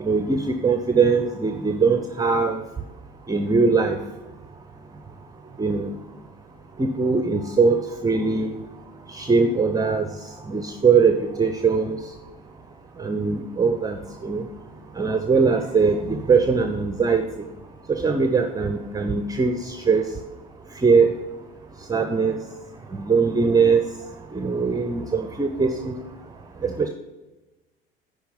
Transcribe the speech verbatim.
You know, it gives you confidence they, they don't have in real life. You know, people insult freely, shame others, destroy reputations, and all that. You know, and as well as uh, depression and anxiety. Social media can can increase stress, fear, sadness, loneliness. You know, in some few cases, especially